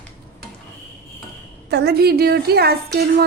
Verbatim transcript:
তাহলে ভিডিওটি আজকের